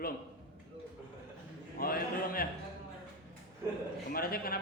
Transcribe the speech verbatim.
Belum? Oh, yang belum ya? Kemarin aja kenapa?